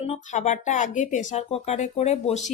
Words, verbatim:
জন্য খাবারটা আগে প্রেসার কুকারে করে বসিয়ে